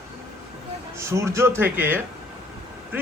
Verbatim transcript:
সূর্য থেকে